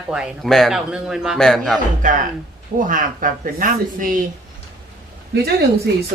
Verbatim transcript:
กวยแม่นเก้าหนึ่งเป็นว่าแม่นครับผู้หาบกับเป็นน้ำสี่หรือเจ้าหนึ่งสี่